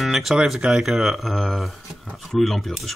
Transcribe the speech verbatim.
En ik zat even te kijken. Uh, nou, het gloeilampje dat is